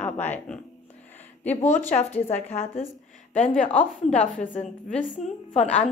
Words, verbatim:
arbeiten. Die Botschaft dieser Karte ist, wenn wir offen dafür sind, Wissen von anderen